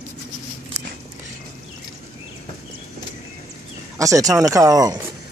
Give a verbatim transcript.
I said turn the car on.